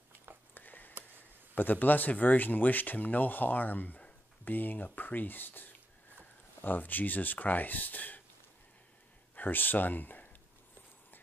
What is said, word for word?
But the Blessed Virgin wished him no harm, being a priest of Jesus Christ, her Son.